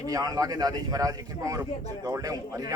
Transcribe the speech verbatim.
बयान ला के दादी जी महाराज की कृपा और दौड़ ले